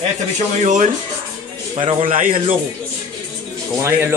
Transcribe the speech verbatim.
Este es mi show, mi hijo de él, pero con la hija el loco. Con la hija el loco.